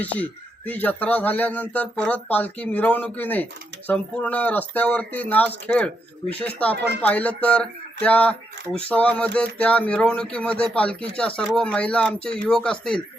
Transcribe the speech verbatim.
ती जत्रा झाल्यानंतर परत पालखी मिरवणुकीने संपूर्ण रस्त्यावरती नाच खेळ, विशेषतः आपण पाहिलं तर त्या उत्सवामध्ये त्या मिरवणुकीमध्ये पालखीच्या सर्व महिला, आमचे युवक असतील